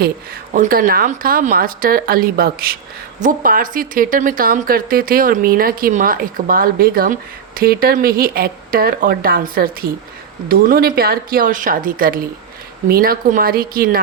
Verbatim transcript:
थे। उनका नाम था मास्टर अली बख्श। वो पारसी थिएटर में काम करते थे और मीना की माँ इकबाल बेगम थिएटर में ही एक्टर और डांसर थी। दोनों ने प्यार किया और शादी कर ली। मीना कुमारी की